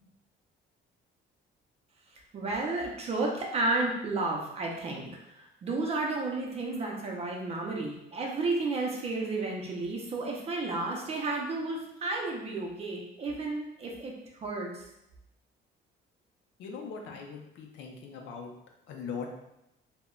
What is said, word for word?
Well, truth and love, I think. Those are the only things that survive memory. Everything else fades eventually. So if my last day had those, I would be okay, even if it hurts. You know what I would be thinking about a lot?